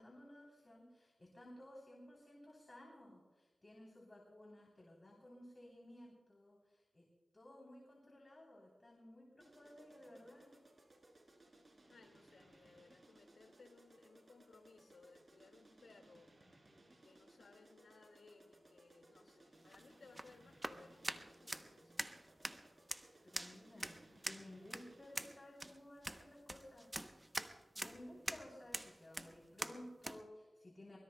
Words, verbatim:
dando una adopción, están todos cien por ciento sanos, tienen sus vacunas, te los dan con un seguimiento, es todo muy controlado, están muy preocupados de verdad. Ay, no sé, de verdad que meterte en un, en un compromiso de criar un perro que no sabes nada de él, que no sé, para mí te va a hacer más que ver. Pero mira, ningún perro sabe cómo hacer las cosas, ningún perro sabe si se va a morir pronto, si tiene